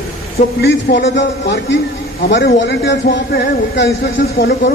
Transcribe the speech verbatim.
So please follow the marking. हमारे volunteers वहाँ पे हैं, उनका इंस्ट्रक्शंस फॉलो करो.